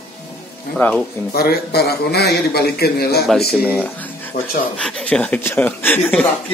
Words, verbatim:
hmm? Perahu ini. Parahuna ya dibalikin ya lah. Balikin lah. Bocor. Bocor. Itu rakyat.